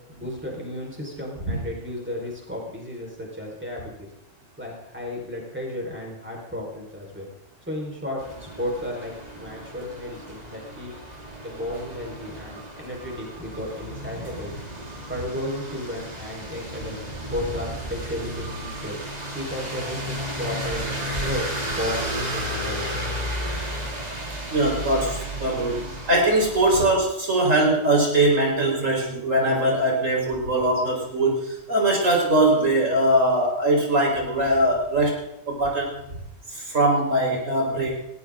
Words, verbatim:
boost the immune system, and reduce the risk of diseases such as diabetes, like high blood pressure and heart problems as well. So, in short, sports are like natural medicine that keep the body healthy and energetic without any side effects. For growing children and young adults, sports are especially beneficial because they help the body grow, bond, and health. Yeah, that's the good. I think sports also help us stay mental fresh. Whenever I play football after school, uh, my stress goes away. Uh, it's like a re- rest button from my uh, brain.